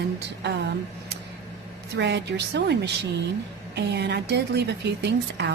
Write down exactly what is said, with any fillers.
and um, thread your sewing machine, and I did leave a few things out.